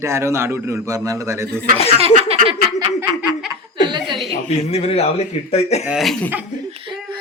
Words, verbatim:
ആരോ നാടുവിട്ടിന് ഉൾപ്പറന്നാളുടെ തലേ ദിവസം അപ്പൊ ഇന്ന് ഇവര് രാവിലെ കിട്ട